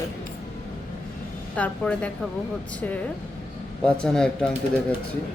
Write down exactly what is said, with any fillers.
তারপরে দেখাবো হচ্ছে পাঁচ আনা একটা আংটি দেখাচ্ছি।